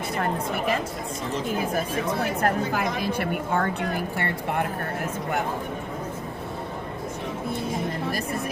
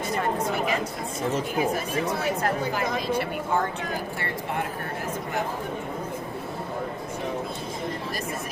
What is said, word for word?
Time this weekend. It is a six point seven five inch, and we are doing Clarence Boddicker as well. And then this is